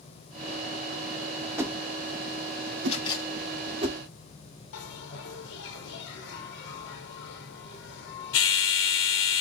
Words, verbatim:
(no speech)